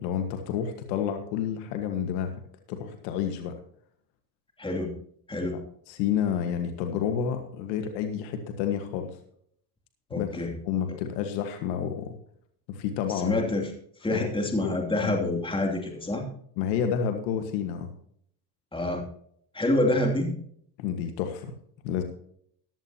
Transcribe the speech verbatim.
لو انت تروح تطلع كل حاجة من دماغك، تروح تعيش بقى. حلو. حلو. لا سينا يعني تجربة غير أي حتة تانية خالص. بس اوكي. وما بتبقاش زحمة و... وفي طبعا. سمعت في حتة اسمها دهب او حاجة كده، صح؟ ما هي دهب جوه سينا اه. اه، حلوة دهب دي. دي تحفة، لازم.